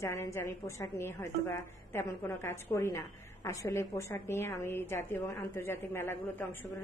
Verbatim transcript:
জানেন যে আমি পোশাক নিয়ে হয়তোবা তেমন কোনো কাজ করি না। আসলে পোশাক নিয়ে আমি জাতীয় এবং আন্তর্জাতিক মেলাগুলোতে অংশগ্রহণ